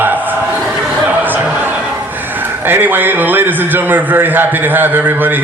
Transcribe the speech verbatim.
Anyway, ladies and gentlemen, we're very happy to have everybody here.